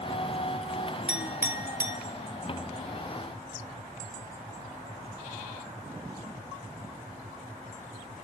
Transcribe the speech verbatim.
(no speech)